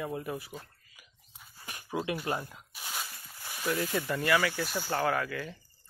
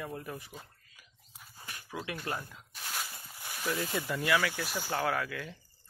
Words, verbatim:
क्या बोलते हैं उसको, फ्रूटिंग प्लांट। तो देखिए धनिया में कैसे फ्लावर आ गए हैं।